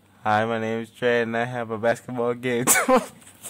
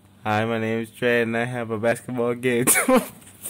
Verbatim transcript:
Hi, my name is Trey, and I have a basketball game.